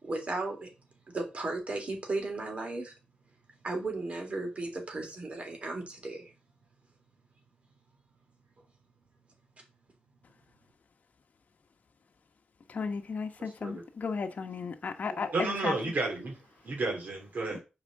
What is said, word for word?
without the part that he played in my life, I would never be the person that I am today. Tony, can I say something? Go ahead, Tony. I, I, I, no, no, no, no. You got it. You got it, Jen. Go ahead.